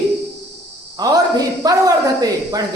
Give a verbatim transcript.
और भी परवर्धते बढ़